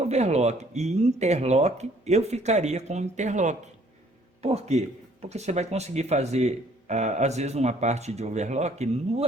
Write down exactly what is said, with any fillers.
overlock e interlock, eu ficaria com interlock. Por quê? Porque você vai conseguir fazer, às vezes, uma parte de overlock no